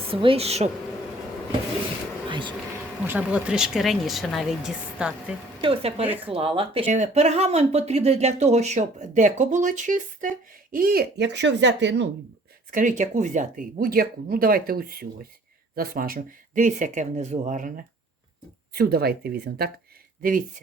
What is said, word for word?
Вийшов. Ай, можна було трішки раніше навіть дістати. Ось я переклала. Пергамент потрібен для того, щоб деко було чисте. І якщо взяти, ну, скажіть, яку взяти? Будь-яку. Ну, давайте усю ось засмажемо. Дивіться, яке внизу гарне. Цю давайте візьмемо, так? Дивіться.